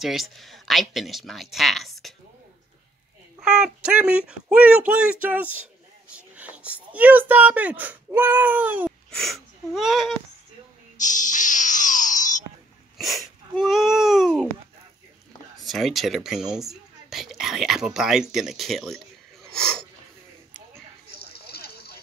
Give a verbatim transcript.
characters. I finished my task. Ah, uh, Timmy, will you please just... You stop it! Whoa! Whoa! Sorry, Cheddar Pringles, but Ellie Apple Pie's gonna kill it.